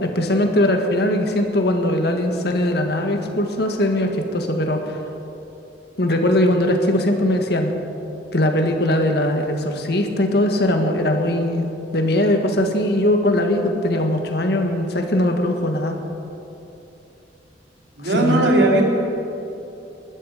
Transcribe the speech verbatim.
Especialmente para el final, que siento cuando el alien sale de la nave expulsado, se ve medio chistoso, pero recuerdo que cuando era chico siempre me decían que la película de la, El Exorcista y todo eso era muy, era muy de miedo y cosas así, y yo con la vida tenía muchos años, sabes que no me produjo nada. Yo sí, no la había visto.